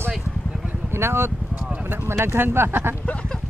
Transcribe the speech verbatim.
Inaot. Managhan ba?